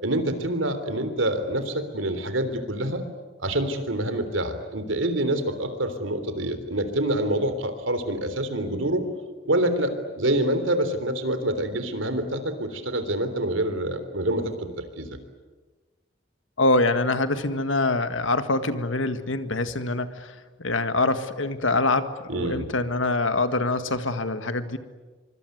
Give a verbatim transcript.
إن أنت تمنع إن أنت نَفْسك من الحاجات دي كلّها عشان تشوف المهام بتاعك، أنت إيه اللي يناسبك أكتر في النقطة ديّة، إنّك تمنع الموضوع خ خالص من أساسه من جذوره والّا لأ، زي ما أنت بس في نَفْس الوقت ما تأجّلش المهام بتاعتك وتشتغل زي ما أنت من غير من غير ما تفقد تركيزك؟ آه، يعني أنا هدفي إن أنا أعرف أواكب ما بين الاتنين، بحيث إن أنا يعني أعرف إمتى ألعب، إمم. وإمتى إن أنا أقدر إن أنا أتصفّح على الحاجات دي.